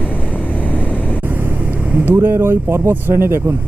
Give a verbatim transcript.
দূরের ওই পর্বত শ্রেণী দেখুন।